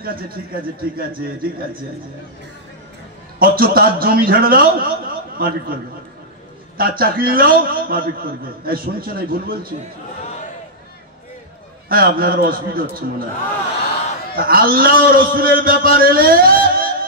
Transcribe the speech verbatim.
আছে ঠিক আছে ঠিক আছে ঠিক আছে অথচ তার জমি ছেড়ে দাও মারপিট করবে, তার চাকরি দাও মারপিট করবে। এই শুনছেন, এই ভুল বলছি? হ্যাঁ, আপনাদের অসুবিধা হচ্ছে মনে হয়। আল্লাহ রসুলের ব্যাপার এলে